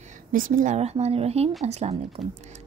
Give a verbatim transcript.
बिस्मिल्लाहिर्रहमानिर्रहीम। अस्सलाम वालेकुम।